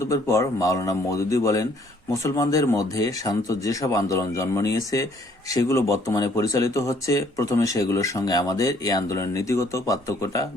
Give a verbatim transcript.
বক্তব্যের পর মাওলানা মওদুদী বলেন, মুসলমানদের মধ্যে শান্ত যেসব আন্দোলন জন্ম নিয়েছে সেগুলো বর্তমানে পরিচালিত হচ্ছে। প্রথমে সেগুলোর সঙ্গে আমাদের এই আন্দোলনের নীতিগত পার্থক্যটা